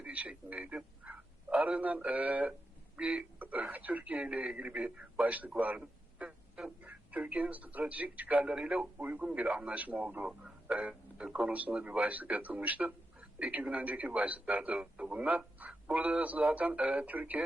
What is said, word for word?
şeklindeydi. Ardından e, bir Türkiye ile ilgili bir başlık vardı. Türkiye'nin stratejik çıkarlarıyla uygun bir anlaşma olduğu e, konusunda bir başlık atılmıştı. İki gün önceki başlıklardı bunlar. Burada zaten e, Türkiye